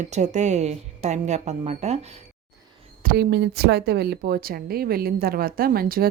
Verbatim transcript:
అయితే time gap అనమాట. Three మినిట్స్లో అయితే వెళ్ళిపోవచ్చండి. వెళ్ళిన తర్వాత మంచిగా